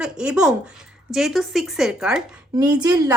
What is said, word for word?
এবং যেহেতু সিক্সের কার্ড, নিজের